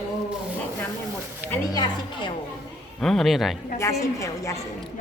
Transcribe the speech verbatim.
แนะนำให้หมดอันนี้ยาซิเคลอืมอันนี้อะไรยาซิเคลยาซิ